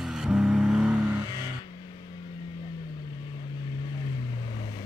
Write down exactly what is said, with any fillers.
(no speech)